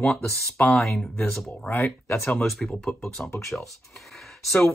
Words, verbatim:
want the spine visible, right? That's how most people put books on bookshelves. So